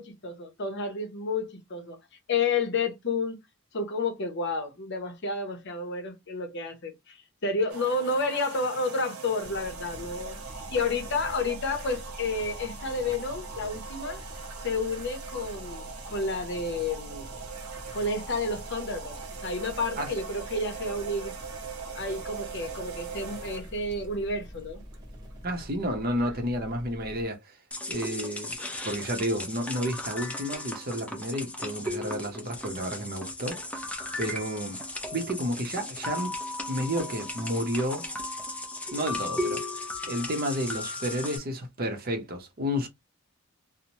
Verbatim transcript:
chistoso. Tom Hardy es muy chistoso. El Deadpool son como que wow, demasiado, demasiado buenos en lo que hacen. Serio, no, no vería otro, otro actor, la verdad, ¿no? Y ahorita, ahorita, pues, eh, esta de Venom, la última, se une con, con la de, con esta de los Thunderbolts. O sea, hay una parte ah, que yo creo que ya se va a unir ahí como que, como que ese, ese universo, ¿no? Ah, sí, no, no, no tenía la más mínima idea. Eh, porque ya te digo, no, no vi esta última, vi solo la primera y tengo que empezar a ver las otras porque la verdad que me gustó. Pero, viste, como que ya, ya medio que murió, no del todo, pero el tema de los superhéroes esos perfectos. Un